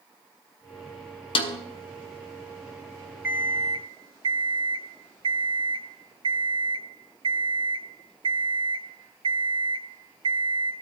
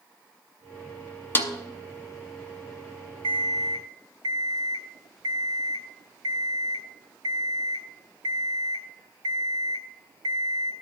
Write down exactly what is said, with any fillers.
(no speech)